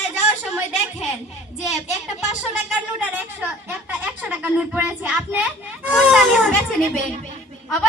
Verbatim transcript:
যাওয়ার সময় দেখেন যে একটা পাঁচশো টাকার নোট আর একশো একটা একশো টাকার নোট পড়েছে, আপনি কোনটা বেছে নেবেন?